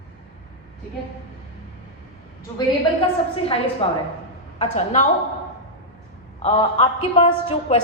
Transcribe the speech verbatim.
ठीक है, जो वेरिएबल का सबसे हाईएस्ट पावर है। अच्छा, नाउ आपके पास जो क्वेश्चन